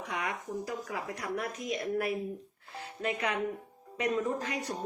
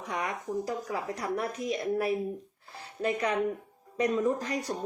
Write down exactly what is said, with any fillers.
นะคะคุณต้องกลับไปทำหน้าที่ในในการเป็นมนุษย์ให้สม